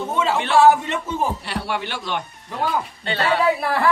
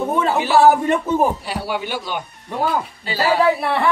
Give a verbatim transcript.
Vũ là ông Vlog. Ông qua Vlog rồi. Đúng không? Đây là đây là